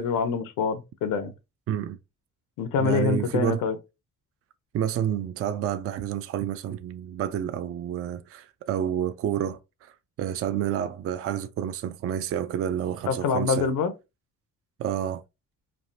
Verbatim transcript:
بيبقى عنده مشوار كده يعني. امم بتعمل ايه يعني انت في تاني بقى طيب؟ في مثلا ساعات بعد بحجز انا واصحابي مثلا بدل او او كوره. آه، ساعات بنلعب حجز كوره مثلا خماسي او كده اللي هو خمسة بتعرف تلعب بدل وخمسة. بقى؟ اه.